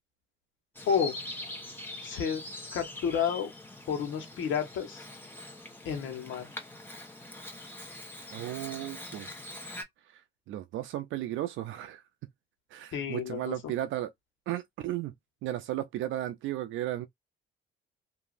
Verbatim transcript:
o ser capturado por unos piratas en el mar. Oh, los dos son peligrosos. Sí, Mucho los más dos los son. piratas. Ya no son los piratas antiguos que eran